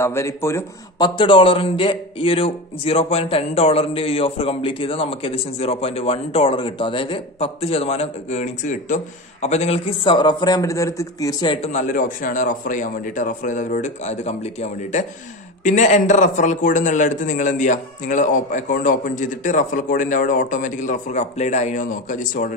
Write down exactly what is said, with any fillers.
അവരിപ്പോ ഒരു പത്ത് ഡോളറിന്റെ ഈ ഒരു സീറോ പോയിന്റ് ടെൻ ഡോളറിന്റെ ഈ ഓഫർ കംപ്ലീറ്റ് ചെയ്താൽ നമുക്ക് ഏകദേശം സീറോ പോയിന്റ് വൺ ഡോളർ കിട്ടും. അതായത് പത്ത് ശതമാനം ഏർണിങ്സ് കിട്ടും. അപ്പൊ നിങ്ങൾക്ക് റെഫർ ചെയ്യാൻ പറ്റുന്നവർ തീർച്ചയായിട്ടും നല്ലൊരു ഓപ്ഷനാണ് റെഫർ ചെയ്യാൻ വേണ്ടിയിട്ട്, റെഫർ ചെയ്തവരോട് അത് കംപ്ലീറ്റ് ചെയ്യാൻ വേണ്ടിയിട്ട്. പിന്നെ എന്റെ റെഫറൽ കോഡ് എന്നുള്ളടുത്ത് നിങ്ങൾ എന്ത് ചെയ്യുക, നിങ്ങൾ അക്കൗണ്ട് ഓപ്പൺ ചെയ്തിട്ട് റെഫറൽ കോഡിന്റെ അവിടെ ഓട്ടോമാറ്റിക്കലി റെഫർ അപ്ലൈഡ് ആയിനോ നോക്കുക. ജസ്റ്റ്